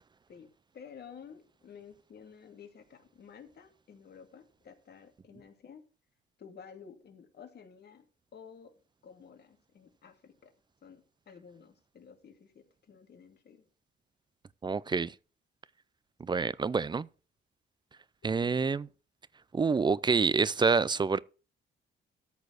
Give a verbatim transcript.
Sí, pero menciona, dice acá, Malta en Europa, Qatar en Asia, Tuvalu en Oceanía o Comoras en África. Son algunos de los diecisiete que no tienen río. Ok, bueno, bueno. Eh, uh, ok, esta sobre